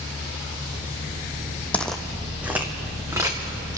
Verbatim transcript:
(no speech)